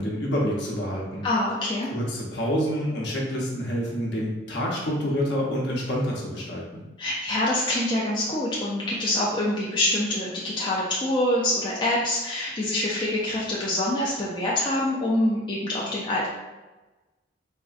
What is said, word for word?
den Überblick zu behalten. Ah, okay. Kurze Pausen und Checklisten helfen, den Tag strukturierter und entspannter zu gestalten. Ja, das klingt ja ganz gut. Und gibt es auch irgendwie bestimmte digitale Tools oder Apps, die sich für Pflegekräfte besonders bewährt haben, um eben auch den Alltag